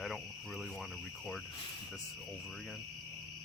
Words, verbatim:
I don't really want to record this over again.